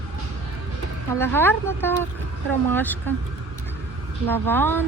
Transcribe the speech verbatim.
Але гарно так, ромашка, лаван.